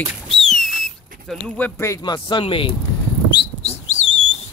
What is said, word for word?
It's a new webpage my son made.